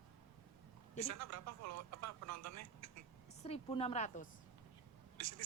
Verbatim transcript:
Di sana berapa follow apa penontonnya? seribu enam ratus. Di sini